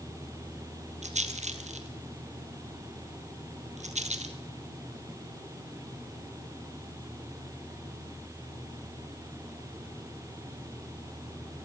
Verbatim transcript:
(no speech)